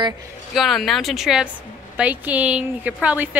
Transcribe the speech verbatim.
Going on mountain trips, biking, you could probably fit